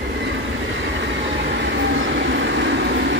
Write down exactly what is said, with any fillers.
(no speech)